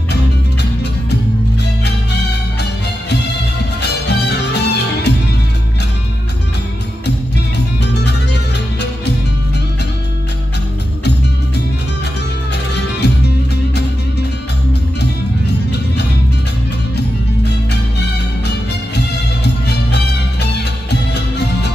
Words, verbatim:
(no speech)